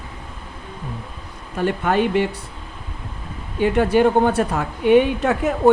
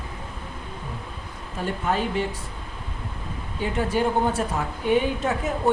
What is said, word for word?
তাহলে five x এটা যেরকম আছে থাক, এইটাকে